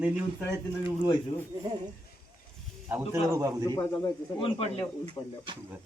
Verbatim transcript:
नेऊन तळ्यात उडवायचं. कोण पडल्या कोण पडल्या